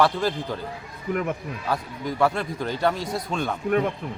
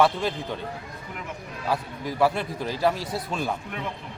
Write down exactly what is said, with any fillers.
বাথরুমের ভিতরে, স্কুলের বাথরুম বাথরুমের ভিতরে, এটা আমি এসে শুনলাম। স্কুলের বাথরুম